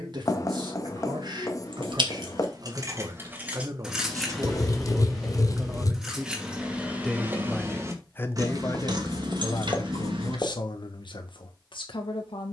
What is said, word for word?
difference and harsh oppression of the court and the North toward gone on increasing day by day, and day by day the latter had grown more sullen and resentful. It's covered upon